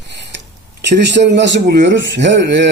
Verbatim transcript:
Kirişleri nasıl buluyoruz? Her e,